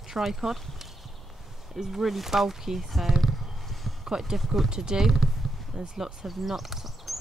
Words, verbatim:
tripod. It was really bulky, so quite difficult to do. There's lots of knots